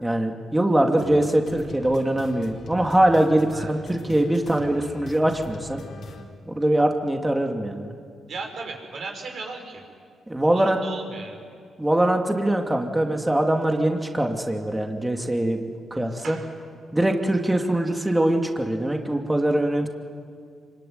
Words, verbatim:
Yani yıllardır C S Türkiye'de oynanan bir oyun. Ama hala gelip sen Türkiye'ye bir tane bile sunucu açmıyorsan orada bir art niyeti ararım yani. Ya tabii önemsemiyorlar ki. E, Valorant, Valorant'ı biliyorsun kanka. Mesela adamlar yeni çıkardı sayılır yani C S'ye kıyasla. Direkt Türkiye sunucusuyla oyun çıkarıyor. Demek ki bu pazara önem